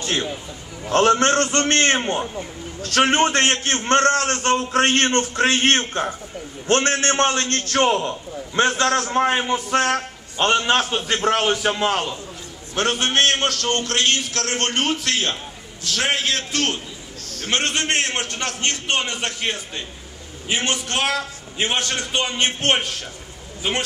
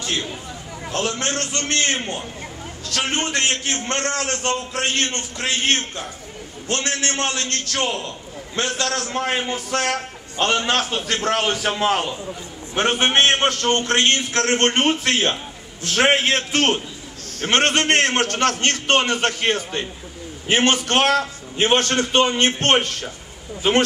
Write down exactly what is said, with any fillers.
Але ми розуміємо, що люди, які вмирали за Україну в Криївках, вони не мали нічого. Ми зараз маємо все, але нас тут зібралося мало. Ми розуміємо, що українська революція вже є тут. І ми розуміємо, що нас ніхто не захистить. Ні Москва, ні Вашингтон, ні Польща. Тому